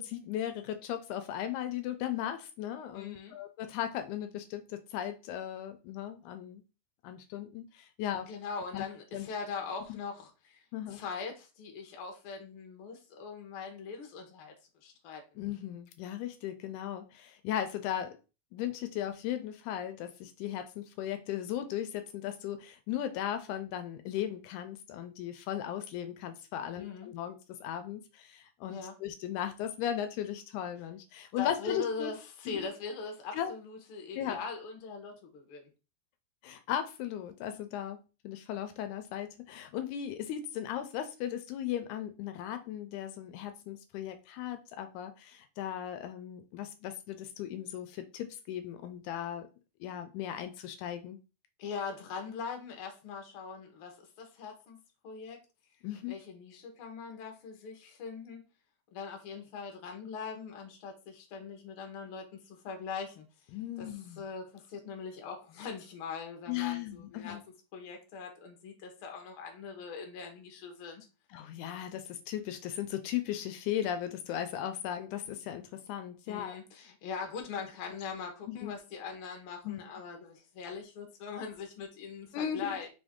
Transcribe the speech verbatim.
Prinzip mehrere Jobs auf einmal, die du dann machst, ne? Und, äh, Mhm. der Tag hat nur 'ne bestimmte Zeit, äh, ne, an an Stunden. Ja, Genau, und dann ist ja da auch noch Aha. Zeit, die ich aufwenden muss, um meinen Lebensunterhalt zu bestreiten. Mhm. Ja, richtig, genau. Ja, also, da wünsche ich dir auf jeden Fall, dass sich die Herzensprojekte so durchsetzen, dass du nur davon dann leben kannst und die voll ausleben kannst, vor allem von Mhm. morgens bis abends und Ja. durch die Nacht. Das wäre natürlich toll, Mensch. Und was Das würdest wäre du das Ziel, mhm, das wäre das ja, absolute ja. Ideal und der Lottogewinn. Absolut, also, da bin ich voll auf deiner Seite. Und wie sieht's denn aus? Was würdest du jemanden raten, der so 'n Herzensprojekt hat, aber da, ähm was was würdest du ihm so für Tipps geben, um da, ja, mehr einzusteigen? Ja, dranbleiben, erst mal schauen, was ist das Herzensprojekt? Mhm. Welche Nische kann man da für sich finden? Und dann auf jeden Fall dranbleiben, anstatt sich ständig mit anderen Leuten zu vergleichen. Das, Hm. äh, passiert nämlich auch manchmal, wenn man so 'n Aha. Herzensprojekt hat und sieht, dass da auch noch andere in der Nische sind. Oh ja, das ist typisch. Das sind so typische Fehler, würdest du also auch sagen. Das ist ja interessant, ja. Mhm. Ja gut, man kann ja mal gucken, Mhm. was die anderen machen, Mhm. aber gefährlich wird's, wenn man sich mit ihnen Mhm. vergleicht.